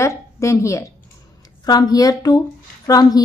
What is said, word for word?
then here, from here to from here